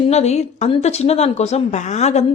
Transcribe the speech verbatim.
చిన్నది, అంత చిన్నదానికోసం బ్యాగ్ అంతా